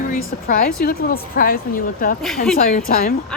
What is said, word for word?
Were you surprised? You looked a little surprised when you looked up and saw your time.